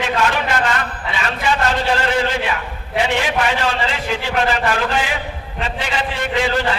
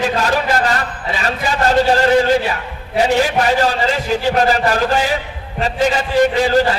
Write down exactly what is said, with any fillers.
काढून टाका आणि आमच्या तालुक्याला रेल्वे द्या, त्याने हे फायदा होणार आहे. शेतीप्रधान तालुका आहे, प्रत्येकाची एक रेल्वे